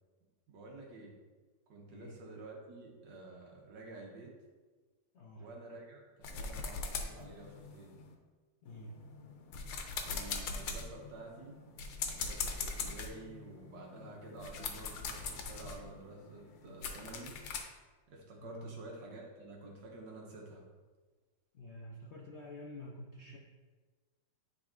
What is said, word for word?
بقول لك ايه؟ كنت ايه. لسه دلوقتي آه راجع البيت. اه. وانا راجع تخيل انا عديت على غفلتين. ايه. المدرسه بتاعتي، مدرسه ابتدائي، وبعدها كده على طول برضه كده على مدرسه آه، ثانوي. افتكرت شويه حاجات انا كنت فاكر ان انا نسيتها. يا افتكرت بقى ايام ما كنت شايف.